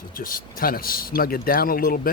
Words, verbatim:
to just kind of snug it down a little bit.